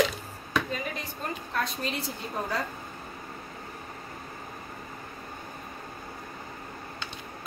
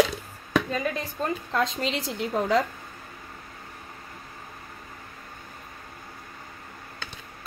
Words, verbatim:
రెండు tea spoon Kashmiri chilli powder,